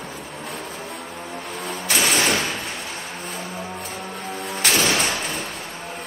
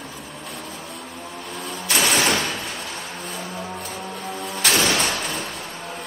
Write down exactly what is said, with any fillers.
(no speech)